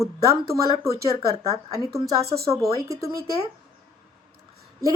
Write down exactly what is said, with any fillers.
मुद्दाम तुम्हाला टॉर्चर करतात आणि तुमचा असा स्वभाव आहे की तुम्ही ते